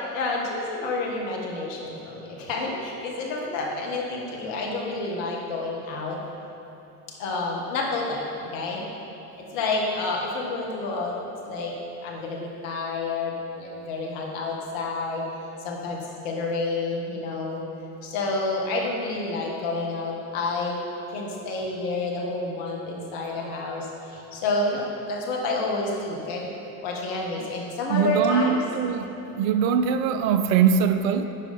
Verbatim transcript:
Uh, just an ordinary imagination for me, okay? Because I don't have anything to do. I don't really like going out. Um, not totally, okay? It's like uh, if I'm going to go out, it's like I'm gonna be tired. You know, very hot outside. Sometimes it's gonna rain. You know, so I don't really like going out. I can stay here the whole month inside the house. So you know, that's what I always do. Okay, watching animes. And some You other don't times. you don't have a, a friend circle.